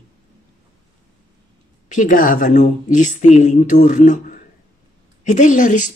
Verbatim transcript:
Piegavano gli steli intorno ed ella respirava